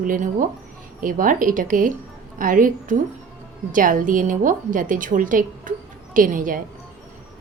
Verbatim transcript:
তুলে নেব। এবার এটাকে আরও একটু জাল দিয়ে নেব যাতে ঝোলটা একটু টেনে যায়।